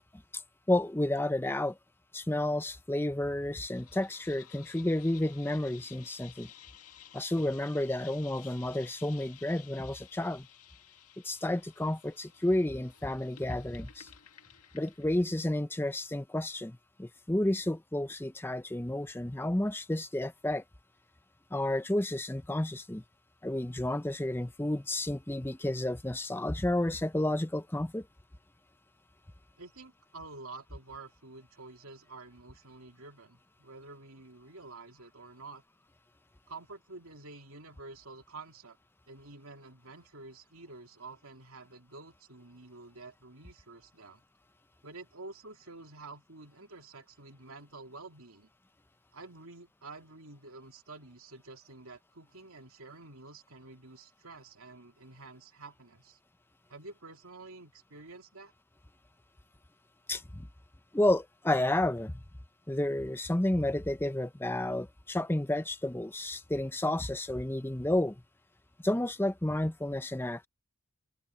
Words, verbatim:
Well, without a doubt, smells, flavors, and texture can trigger vivid memories instantly. I still remember the aroma of my mother's homemade bread when I was a child. It's tied to comfort, security, and family gatherings. But it raises an interesting question. If food is so closely tied to emotion, how much does it affect our choices unconsciously? Are we drawn to certain foods simply because of nostalgia or psychological comfort? I think a lot of our food choices are emotionally driven, whether we realize it or not. Comfort food is a universal concept, and even adventurous eaters often have a go-to meal that reassures them. But it also shows how food intersects with mental well-being. I've read I've read um, studies suggesting that cooking and sharing meals can reduce stress and enhance happiness. Have you personally experienced that? Well, I have. There's something meditative about chopping vegetables, stirring sauces, or kneading dough. It's almost like mindfulness in action.